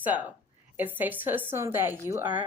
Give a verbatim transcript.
So it's safe to assume that you are